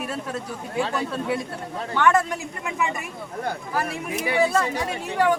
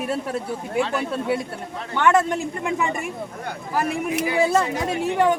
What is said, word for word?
ನಿರಂತರ ಜೊತೆಗೆ ಬೇಕು ಅಂತ ಹೇಳಿದ್ದಾರೆ. ಮಾಡಾದ್ಮೇಲೆ ಇಂಪ್ಲಿಮೆಂಟ್ ಮಾಡ್ರಿ. ನೀವು ನೀವೆಲ್ಲ ನೋಡಿ, ನೀವೇ